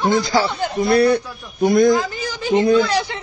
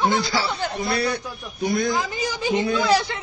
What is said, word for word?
তুমি তুমি তুমি